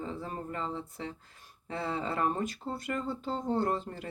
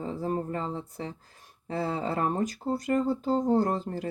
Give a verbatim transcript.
замовляла це рамочку вже готову, розміри